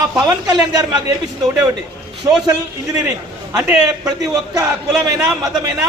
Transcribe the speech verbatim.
పవన్ కళ్యాణ్ గారు మాకు నేర్పించింది ఒకటే ఒకటి, సోషల్ ఇంజనీరింగ్. అంటే ప్రతి ఒక్క కులమైనా మతమైనా